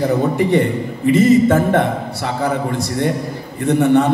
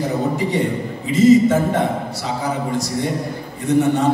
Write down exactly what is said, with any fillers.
ಒಟ್ಟಿಗೆ ಇಡೀ ತಂಡ ಸಾಕಾರಗೊಳಿಸಿದೆ. ಇದನ್ನು ನಾನು